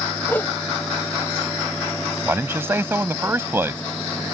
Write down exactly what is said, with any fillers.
Why didn't you say so in the first place?